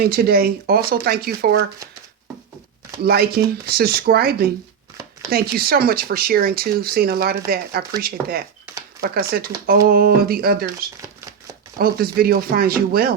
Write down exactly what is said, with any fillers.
today. Also, thank you for liking, subscribing. Thank you so much for sharing too. Seen a lot of that. I appreciate that. Like I said to all the others, I hope this video finds you well.